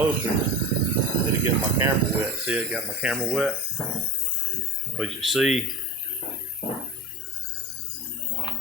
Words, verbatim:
closer, it'll get my camera wet. See, it got my camera wet. But you see,